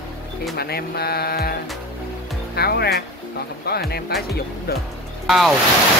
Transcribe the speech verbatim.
Khi mà anh em uh, tháo ra, còn không có anh em tái sử dụng cũng được. Wow.